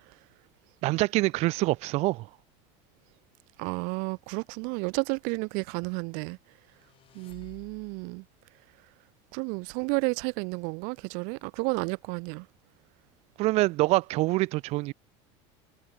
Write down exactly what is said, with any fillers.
남자끼리는 그럴 수가 없어. 아, 그렇구나. 여자들끼리는 그게 가능한데. 음, 그러면 성별의 차이가 있는 건가? 계절에? 아, 그건 아닐 거 아니야. 그러면 너가 겨울이 더 좋은 이유.